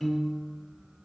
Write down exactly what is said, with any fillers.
(no speech)